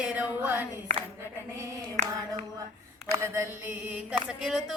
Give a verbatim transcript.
ರವ್ವ ನೀ ಸಂಘಟನೆ ಮಾಡವ್ವ ಹೊಲದಲ್ಲಿ ಕಸ ಕೀಳುತ್ತು